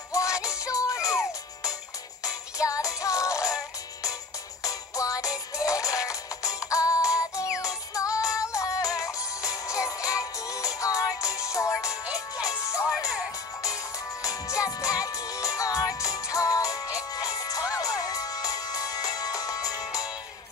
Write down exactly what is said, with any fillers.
One is shorter, the other taller. One is bigger, the other smaller. Just add E R to short, it gets shorter. Just add E R to tall, it gets taller.